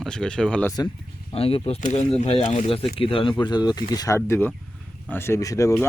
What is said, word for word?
আশা করি সবাই ভালো আছেন। অনেকে প্রশ্ন করেন যে ভাই আঙুর গাছে কী ধরনের পরিচর্যা, কী কী সার দিব, সেই বিষয়টা বলবো।